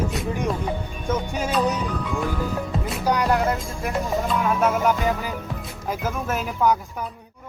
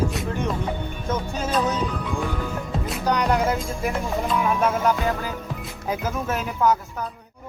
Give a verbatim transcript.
video ਹੋ ਗਈ ਚੌਥੀ ਨੇ ਹੋਈ ਨਹੀਂ ਹੋਈ ਨਹੀਂ ਮੈਨੂੰ ਤਾਂ ਐ ਲੱਗਦਾ ਵੀ ਜਿੱਦੇ ਨੇ ਮੁਸਲਮਾਨ ਹੱਲਾ ਗੱਲਾ ਪਏ ਆਪਣੇ ਇੱਧਰ ਨੂੰ ਗਏ ਨੇ ਪਾਕਿਸਤਾਨ ਨੂੰ